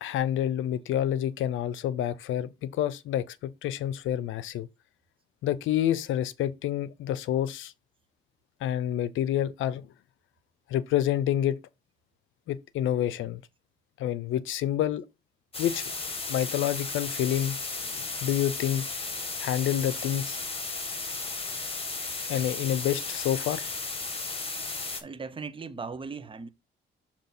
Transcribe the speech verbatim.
handled mythology can also backfire because the expectations were massive. The key is respecting the source and material are representing it with innovation. I mean, which symbol, which mythological film do you think handle the things in a, in a best so far? Well, definitely Bahubali handled